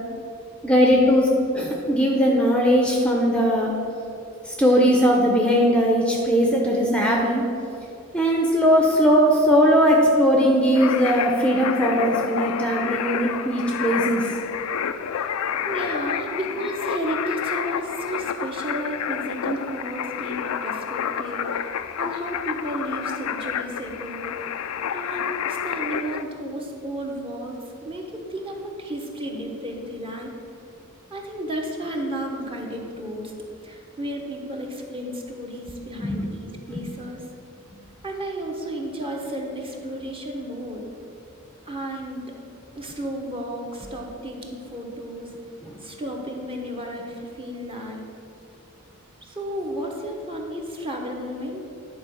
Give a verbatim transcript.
guided to give the knowledge from the stories of the behind each place that is happening. And slow, slow, solo exploring gives uh, freedom for us when we are traveling in each places. Yeah, because heritage was so special and physical photos gave perspective on how people lived centuries ago. And standing on those old walls make you think about history differently, right? I think that's why I love guided tours, where people explain stories behind each places. And I also enjoy self-exploration more and slow walks, stop taking photos, stopping whenever I feel that. So, what's your funniest travel moment?